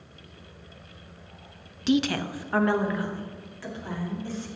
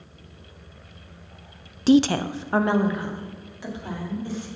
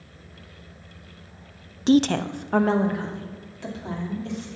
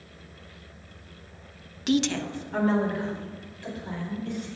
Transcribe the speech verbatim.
Details are melancholy. The plan is